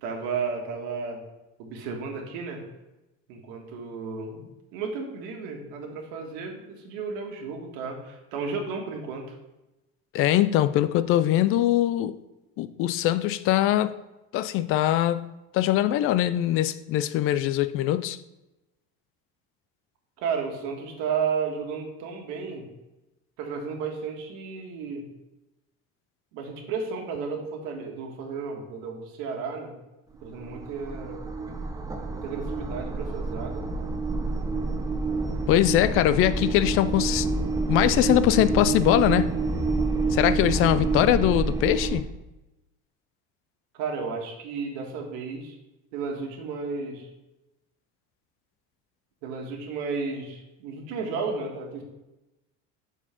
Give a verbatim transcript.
Tava, tava observando aqui, né? Enquanto no meu tempo livre, nada pra fazer, decidi olhar o jogo, tá? Tá um jogão por enquanto. É, então, pelo que eu tô vendo, o, o Santos tá, tá assim, tá, tá jogando melhor, né? Nesse, nesses primeiros dezoito minutos. Cara, o Santos tá jogando tão bem, tá trazendo bastante, bastante pressão pra zaga do Fortaleza, do Fortaleza, não, perdão, do Ceará, né? Trazendo muita, muita agressividade pra essa zaga. Pois é, cara, eu vi aqui que eles estão com s- mais de sessenta por cento de posse de bola, né? Será que hoje sai uma vitória do, do Peixe? Cara, eu acho que dessa vez, pelas últimas, pelas últimas, nos últimos jogos, né? Tá,